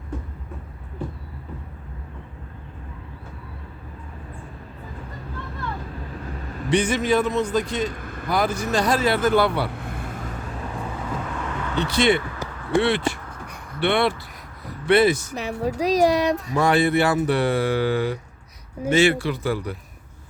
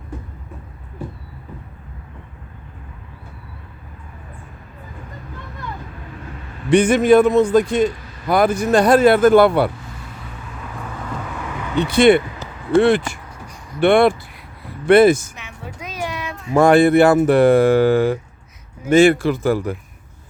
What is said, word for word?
Bizim yanımızdaki haricinde her yerde lav var. iki, üç, dört, beş. Ben buradayım. Mahir yandı. Nehir kurtarıldı.